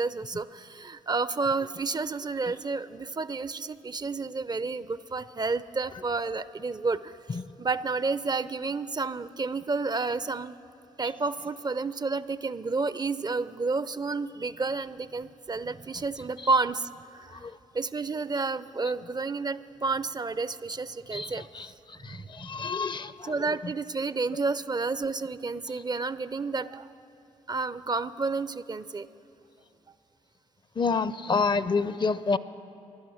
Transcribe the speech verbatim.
also. Uh, for fishes also they say before they used to say fishes is a very good for health uh, for the, it is good, but nowadays they are giving some chemical uh, some type of food for them so that they can grow is uh, grow soon bigger and they can sell that fishes in the ponds, especially they are uh, growing in that ponds nowadays fishes we can say, so that it is very dangerous for us also we can say we are not getting that uh, components we can say. Yeah, I agree with your point.